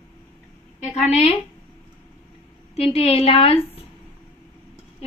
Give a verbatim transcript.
এখানে তিনটে এলাচ,